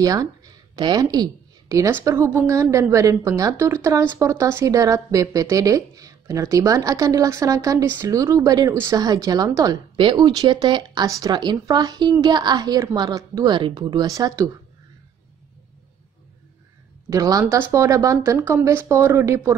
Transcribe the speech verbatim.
T N I, Dinas Perhubungan dan Badan Pengatur Transportasi Darat B P T D, penertiban akan dilaksanakan di seluruh badan usaha jalan tol, B U J T, Astra Infra hingga akhir Maret dua ribu dua puluh satu. Dirlantas Polda Banten Kombes Pol Rudi Purnomo